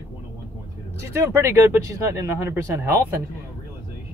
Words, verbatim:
She's doing pretty good, but she's not in one hundred percent health, and